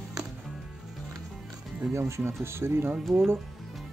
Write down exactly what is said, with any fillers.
vediamoci una tesserina al volo.